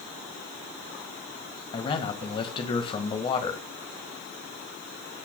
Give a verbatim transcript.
I ran up and lifted her from the water.